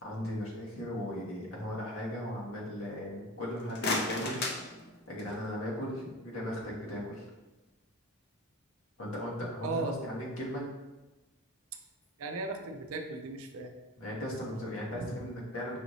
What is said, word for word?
عندي مشاكل وانا ولا حاجه، وعمال آه، كل ما حد يتكلم يا جدعان انا باكل، كده بختك بتاكل. وانت وانت وانت قصدي اه. عندك كلمه. يعني ايه يا بختك بتاكل دي؟ مش فاهم. يعني انت اصلا يعني انت عايز تفهم انك فعلا